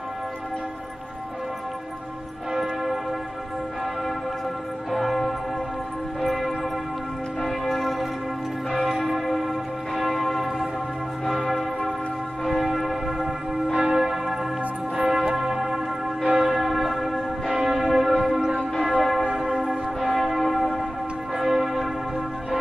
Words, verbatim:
(no speech)